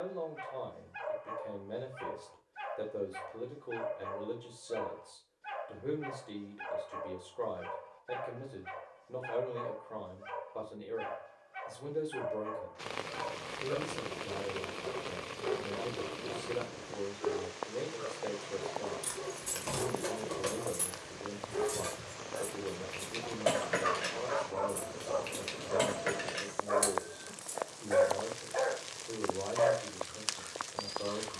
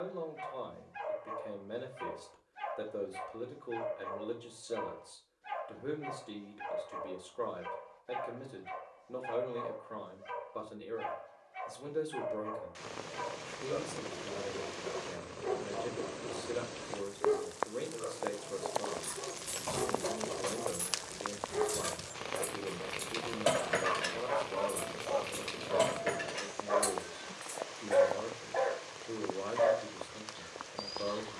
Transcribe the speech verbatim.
For a long time it became manifest that those political and religious zealots to whom this deed was to be ascribed had committed not only a crime but an error. His windows were broken. The innocent lay and an exhibit was set up before his door to render the stage for his crime, and soon many windows began to display that he would not even know about the Alex Rowland who were rising to distinction and authority